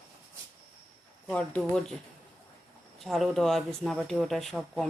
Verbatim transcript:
ঘর দুয়ার ঝাড়ু দেওয়া, বিছনাপাটি ওটা সব কম